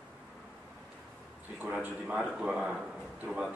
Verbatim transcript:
Il coraggio di Marco ha trovato